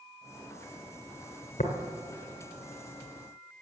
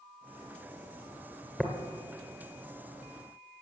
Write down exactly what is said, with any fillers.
(no speech)